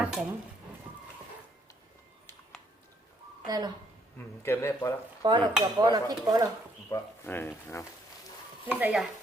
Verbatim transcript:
ผมได้เนาะเกินเลยพอแล้วพอแล้วเกือบพอแล้วคิดพอแล้วพอเออเอานี่ใส่ยา